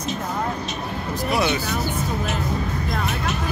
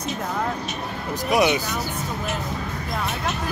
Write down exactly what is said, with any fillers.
See that? It was close. Bounced away. Yeah, I got the